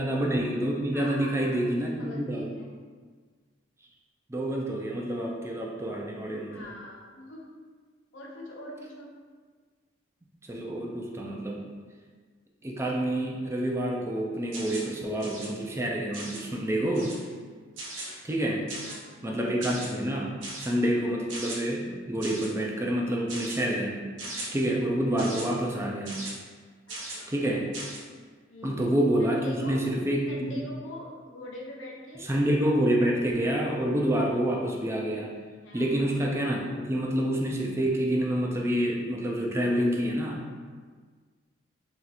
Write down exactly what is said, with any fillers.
ज़्यादा बढ़ेगी तो उतनी ज़्यादा दिखाई देगी ना क्योंकि हाँ, दो गलत हो गया मतलब आपके, तो आप तो हारने वाले हो मतलब। हाँ। और पूछो और पूछो। चलो और पूछता हूँ मतलब, एक आदमी रविवार को अपने घोड़े पर सवार होकर मतलब शहर गया मतलब संडे को, ठीक है। मतलब एक आदमी ना संडे को मतलब घोड़े पर बैठ कर मतलब अपने शहर गया, ठीक है, और बुधवार को वापस आ गया, ठीक है। तो वो बोला कि संडे को उसने सिर्फ संडे को एक, वो घोड़े पे बैठ के। संडे को घोड़े बैठ के गया और बुधवार को वापस भी आ गया, है। लेकिन उसका कहना है कि मतलब उसने सिर्फ एक ही दिन में मतलब ये मतलब जो ट्रैवलिंग की है ना,